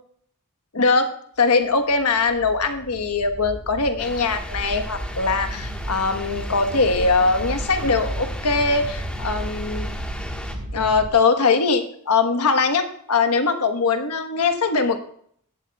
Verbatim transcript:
Được, tớ thấy ok mà nấu ăn thì vừa có thể nghe nhạc này hoặc là um, có thể uh, nghe sách đều ok. Um, uh, tớ thấy thì um, hoặc là nhá, uh, nếu mà cậu muốn nghe sách về một